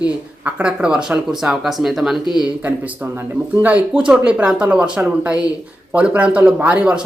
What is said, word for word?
అక్కడక్కడ వర్షాలు కురిసే అవకాశం అయితే మనకి కనిపిస్తుందండి. ముఖ్యంగా ఎక్కువ చోట్ల ఈ ప్రాంతాల్లో వర్షాలు ఉంటాయి, పలు ప్రాంతాల్లో భారీ వర్షాలు